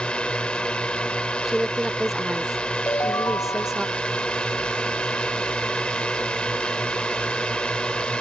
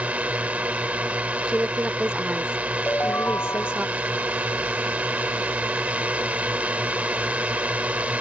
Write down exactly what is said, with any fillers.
She lifted up those eyes. Her voice so soft.